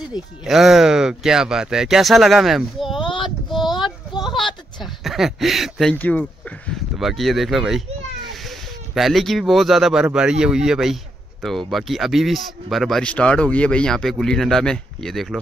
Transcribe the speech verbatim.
देखिए। क्या बात है, कैसा लगा मैम? बहुत बहुत बहुत अच्छा। Thank you. तो बाकी ये देख लो भाई, पहले की भी बहुत ज़्यादा बर्फबारी हुई है भाई, तो बाकी अभी भी बर्फबारी स्टार्ट हो गई है भाई यहाँ पे गुल्ली डंडा में, ये देख लो।